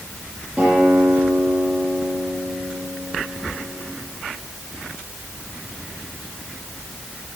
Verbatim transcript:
(no speech)